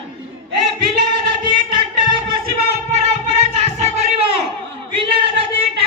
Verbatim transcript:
ए बिले नदी ट्रैक्टर बसिबो ऊपर ऊपर चाष करिवो बिले नदी